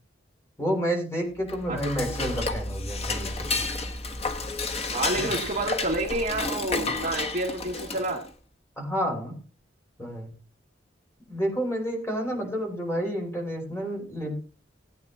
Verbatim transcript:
वो मैच देख के तो मैं भाई मैक्सवेल का फैन हो गया था। हाँ लेकिन उसके बाद तो चला ही नहीं यार, वो ना आईपीएल में ठीक से चला। हाँ तो है। देखो मैंने कहा ना, मतलब अब जो भाई इंटरनेशनल